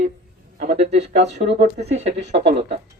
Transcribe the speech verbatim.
আমাদের যে কাজ শুরু করতেছি সেটির সফলতা।